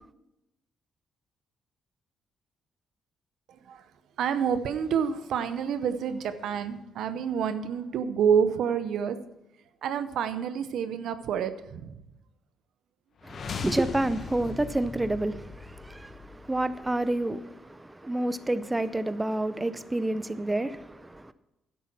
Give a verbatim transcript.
I'm hoping to finally visit Japan. I've been wanting to go for years and I'm finally saving up for it. Japan, oh, that's incredible. What are you most excited about experiencing there?